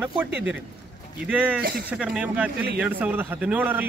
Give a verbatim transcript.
ಕೊಟ್ಟಿದ್ದೀರಿ. ಇದೇ ಶಿಕ್ಷಕರ ನೇಮಕಾತಿಯಲ್ಲಿ ಎರಡ್ ಸಾವಿರದ ಹದಿನೇಳರಲ್ಲಿ